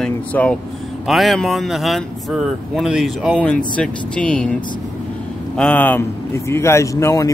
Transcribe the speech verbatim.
So I am on the hunt for one of these Owens sixteens. Um, if you guys know any